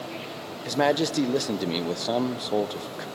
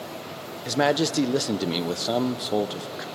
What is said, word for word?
His Majesty listened to me with some sort of